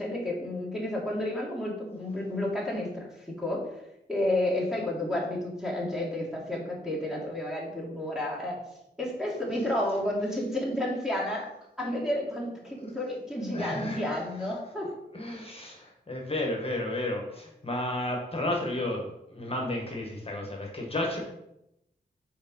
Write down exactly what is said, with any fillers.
che, mhmm, che ne so, quando rimango molto bl bloccata nel traffico, ehm, e sai quando guardi tu c'è la gente che sta a fianco a te, te la trovi magari per un' ora, eh, e spesso mi trovo quando c'è gente anziana a vedere quant che orecchie giganti hanno. È vero, è vero, è vero. Ma tra l'altro io mi manda in crisi sta cosa perché già c'è